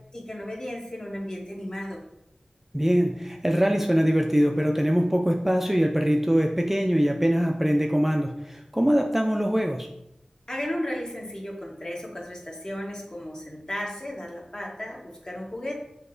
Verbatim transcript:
Y que en obediencia en un ambiente animado. Bien, el rally suena divertido, pero tenemos poco espacio y el perrito es pequeño y apenas aprende comandos. ¿Cómo adaptamos los juegos? Hagan un rally sencillo con tres o cuatro estaciones, como sentarse, dar la pata, buscar un juguete.